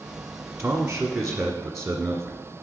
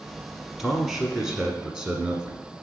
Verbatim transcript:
Tom shook his head but said nothing.